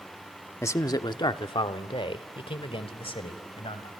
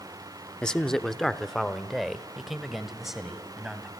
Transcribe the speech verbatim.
As soon as it was dark the following day, he came again to the city, and on